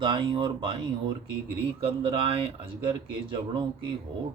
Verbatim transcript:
दाईं और बाईं ओर की गिरी कंदराएं, अजगर के जबड़ों की होठ